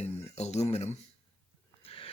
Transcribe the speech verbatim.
in aluminum.